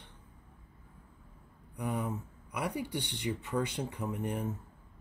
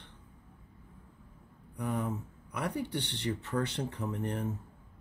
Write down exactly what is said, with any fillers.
Um, I think this is your person coming in